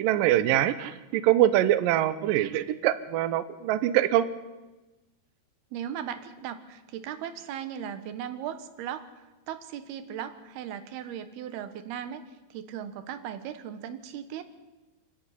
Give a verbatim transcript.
kỹ năng này ở nhà ấy, thì có nguồn tài liệu nào có thể dễ tiếp cận và nó cũng đáng tin cậy không? Nếu mà bạn thích đọc thì các website như là Vietnam Works Blog, Top xê vê Blog hay là Career Builder Việt Nam ấy thì thường có các bài viết hướng dẫn chi tiết.